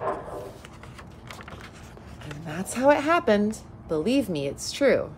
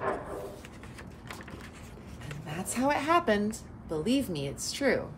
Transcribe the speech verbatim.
And that's how it happened. Believe me, it's true.